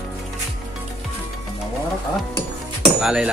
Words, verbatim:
Nawarak ah. Kalay lang.